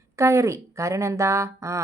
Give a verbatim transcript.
കയറി. കാരണം എന്താ? ആ